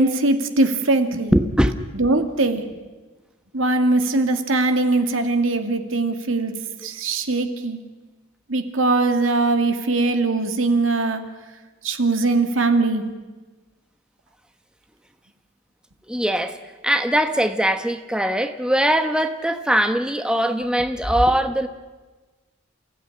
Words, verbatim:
hits differently, don't they? One misunderstanding and suddenly everything feels shaky because uh, we fear losing a chosen family. Yes, uh, that's exactly correct. Where with the family arguments or the